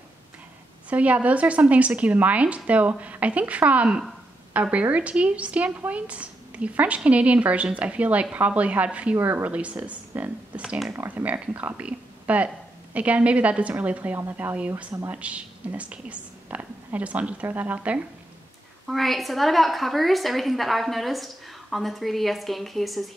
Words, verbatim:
So yeah, those are some things to keep in mind, though I think from a rarity standpoint, the French Canadian versions I feel like probably had fewer releases than the standard North American copy. But again, maybe that doesn't really play on the value so much in this case, but I just wanted to throw that out there. All right, so that about covers everything that I've noticed on the three D S game cases